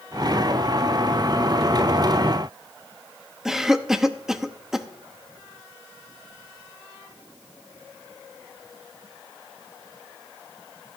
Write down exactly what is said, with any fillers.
(no speech)